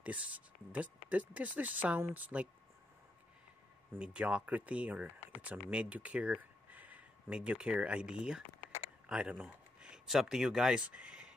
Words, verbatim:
this this this this, this sounds like mediocrity, or it's a mediocre mediocre idea. I don't know. It's up to you guys.